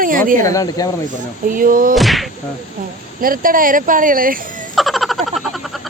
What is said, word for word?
അയ്യോ നിർത്തടാ ഇരപ്പാളികളെ.